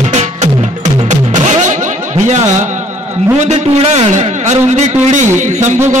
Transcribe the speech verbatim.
भैया मूंद टूड़न अरुंदी टूड़ी शंभू